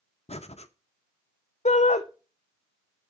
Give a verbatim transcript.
(no speech)